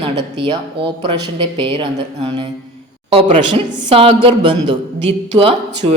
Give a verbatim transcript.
നടത്തിയ ഓപ്പറേഷൻ്റെ പേരെന്താണ്? ഓപ്പറേഷൻ സാഗർ ബന്ധു. ദിത്വ ചുഴ